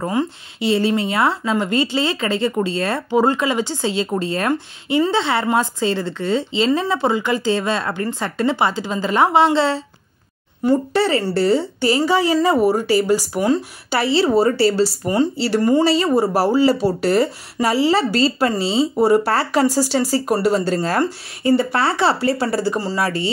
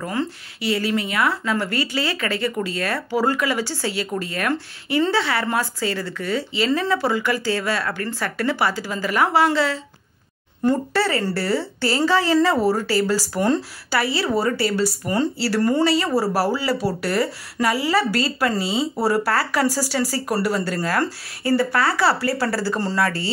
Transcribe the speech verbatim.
எளிமையாக நம்ம வீட்டிலேயே கிடைக்கக்கூடிய பொருட்களை வச்சு செய்யக்கூடிய இந்த ஹேர் மாஸ்க் செய்கிறதுக்கு என்னென்ன பொருட்கள் தேவை அப்படின்னு சட்டுன்னு பார்த்துட்டு வந்துடலாம் வாங்க. முட்டை ரெண்டு, தேங்காய் எண்ணெய் ஒரு டேபிள் ஸ்பூன், தயிர் ஒரு டேபிள் ஸ்பூன், இது மூணையும் ஒரு பவுலில் போட்டு நல்லா பீட் பண்ணி ஒரு பேக் கன்சிஸ்டன்சி கொண்டு வந்துருங்க. இந்த பேக்கை அப்ளை பண்ணுறதுக்கு முன்னாடி